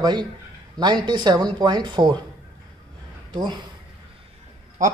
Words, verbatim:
भाई ninety seven point four. तो